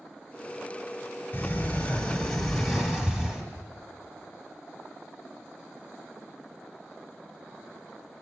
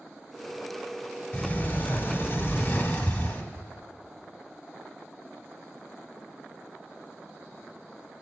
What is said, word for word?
(no speech)